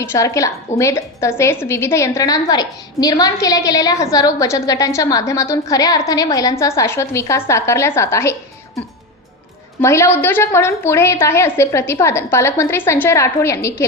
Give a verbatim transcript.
विचार केला. उमेद तसेच विविध यंत्रणांद्वारे निर्माण केल्या गेलेल्या हजारो बचत गटांच्या माध्यमातून खऱ्या अर्थाने महिलांचा शाश्वत विकास साकारला जात आहे. महिला उद्योजक म्हणून पुढे येत आहे असे प्रतिपादन पालकमंत्री संजय राठोड यांनी केले.